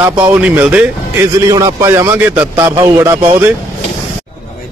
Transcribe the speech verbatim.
ਪਾਓ ਨਹੀਂ ਮਿਲਦੇ, ਇਸ ਲਈ ਹੁਣ ਆਪਾਂ ਜਾਵਾਂਗੇ ਦੱਤਾ ਭਾਊ ਵੜਾ ਪਾਓ ਦੇ।